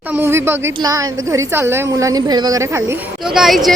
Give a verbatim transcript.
आता मूवी बघितला आणि घरी चाललोय. मुलांनी भेळ वगैरे खाल्ली. तो गाई जे